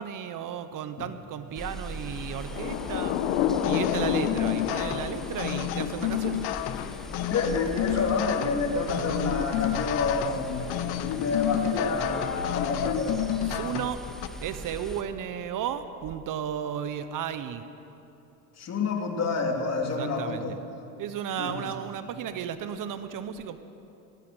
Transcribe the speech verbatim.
o con, tan, con piano y orquesta, y esta es la letra, y pones la letra y te hace una canción. Suno, S U N O punto A I. Suno punto A I, exactamente. Es una, una, una página que la están usando muchos músicos